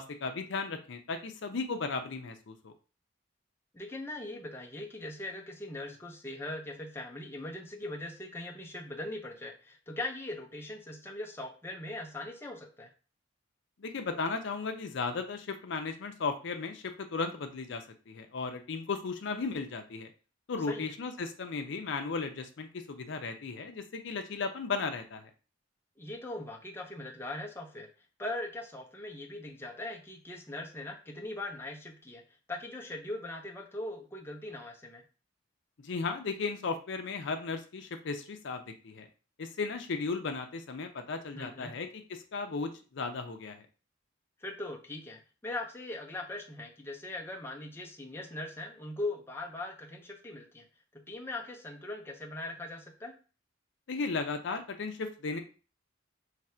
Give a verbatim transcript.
स्वास्थ्य का भी ध्यान रखें ताकि सभी को बराबरी महसूस हो। लेकिन ना ये बताइए कि जैसे अगर किसी नर्स को सेहत या फिर फैमिली इमरजेंसी की वजह से कहीं अपनी शिफ्ट बदलनी पड़ जाए, तो क्या ये रोटेशन सिस्टम या सॉफ्टवेयर में आसानी से हो सकता है? देखिए, बताना चाहूँगा कि ज़्यादातर शिफ्ट मैनेजमेंट सॉफ्टवेयर में शिफ्ट तुरंत बदली जा सकती है और टीम को सूचना भी मिल जाती है। तो सही है। रोटेशनल सिस्टम में भी मैनुअल एडजस्टमेंट की सुविधा रहती है, जिससे कि लचीलापन बना रहता है। ये तो वाकई काफी मददगार है सॉफ्टवेयर। पर क्या सॉफ्टवेयर में ये भी दिख जाता है कि किस नर्स ने ना कितनी बार नाइट शिफ्ट की है, ताकि जो शेड्यूल बनाते वक्त हो कोई गलती ना हो ऐसे में? जी हाँ, देखिए इन सॉफ्टवेयर में हर नर्स की शिफ्ट हिस्ट्री साफ दिखती है। इससे ना शेड्यूल बनाते समय पता चल जाता हम्म। है कि किसका बोझ ज़्यादा हो गया है। फिर तो ठीक है। मेरा आपसे अगला प्रश्न है कि जैसे अगर मान लीजिए सीनियर्स नर्स हैं, उनको बार बार कठिन शिफ्ट ही मिलती हैं, तो टीम में आखिर संतुलन कैसे बनाए रखा जा सकता है? देखिए, लगातार कठिन शिफ्ट देने